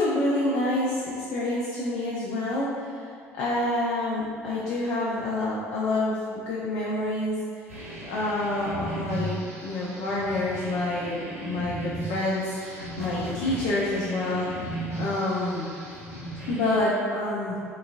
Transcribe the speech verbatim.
a really nice experience to me as well. Um, I do have a lot, a lot of good memories uh, of my, you know, partners, my my good friends, my teachers as well. Um, but um,